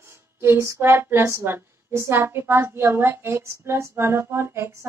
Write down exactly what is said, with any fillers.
के square plus one. जैसे आपके पास दिया हुआ है x plus one upon x